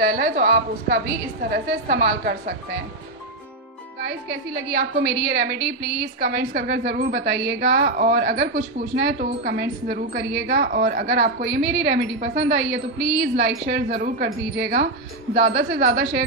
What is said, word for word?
तेल है, तो आप उसका भी इस तरह से इस्तेमाल कर सकते हैं। गाइस, कैसी लगी आपको मेरी ये रेमेडी, प्लीज़ कमेंट्स कर कर ज़रूर बताइएगा। और अगर कुछ पूछना है तो कमेंट्स ज़रूर करिएगा। और अगर आपको ये मेरी रेमेडी पसंद आई है तो प्लीज़ लाइक शेयर ज़रूर कर दीजिएगा, ज़्यादा से ज़्यादा शेयर